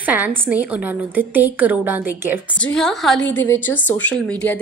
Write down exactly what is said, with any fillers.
Fans ने उन्होंने दिते करोड़ों के गिफ्ट्स। जी हाँ, हाल ही दे विच सोशल मीडिया